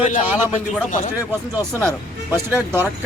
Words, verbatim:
చాలా మంది కూడా ఫస్ట్ డే కోసం చూస్తున్నారు. ఫస్ట్ డే దొరక్క